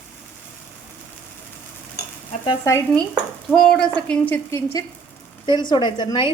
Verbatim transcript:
आता साईडनी थोडंसं किंचित किंचित तेल सोडायचं, नाही